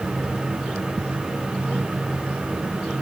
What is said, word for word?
(no speech)